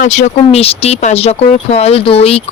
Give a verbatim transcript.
পাঁচ রকম মিষ্টি, পাঁচ রকমের ফল, দই,